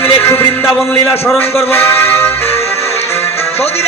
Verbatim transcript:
একটু বৃন্দাবন লীলা স্মরণ করবো।